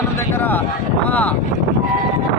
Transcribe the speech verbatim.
దగ్గర